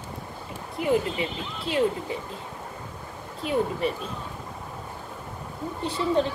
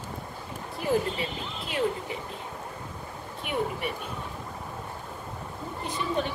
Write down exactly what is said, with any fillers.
Cute baby, cute baby, cute baby, কি সুন্দর।